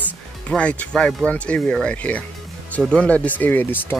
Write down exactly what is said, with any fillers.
bright, vibrant area right here. So don't let this area disturb